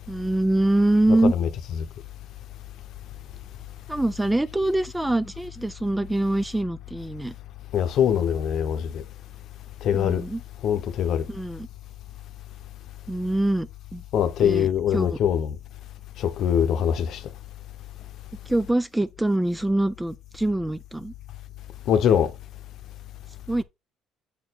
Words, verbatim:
うーん。だからめっちゃ続く。でもさ、冷凍でさ、チンしてそんだけの美味しいのっていいね。いや、そうなのよね、マジで。手軽。うん。ほんと手軽。うん。うん。まあ、っていで、う俺の今日、今日の食の話でした。今日バスケ行ったのに、その後、ジムも行ったの？もちろん、すごい